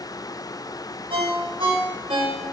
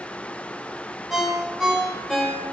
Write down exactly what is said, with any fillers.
(no speech)